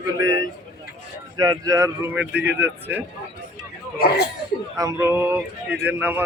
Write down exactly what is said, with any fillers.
সকলেই যার যার রুমের দিকে যাচ্ছে। তো আমরাও ঈদের নামাজ